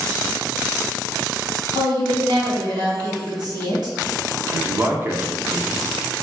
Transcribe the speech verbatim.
Oh, you would never give it up if you could see it. It's like it.